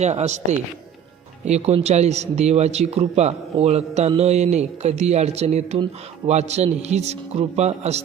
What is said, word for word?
असते. एकोणचाळीस देवाची कृपा ओळखता न येणे. कधी अडचणीतून वाचन हीच कृपा असते.